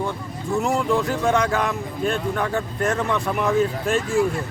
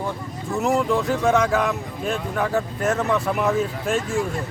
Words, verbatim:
જૂનું જોશીપરા ગામ જે જુનાગઢ શહેરમાં સમાવેશ થઈ ગયું છે